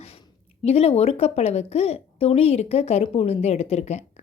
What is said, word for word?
இதில் ஒரு கப் அளவுக்கு தொளி இருக்க கருப்பு உளுந்து எடுத்திருக்கேன்.